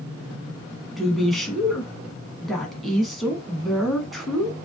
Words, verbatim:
To be sure that is so very true.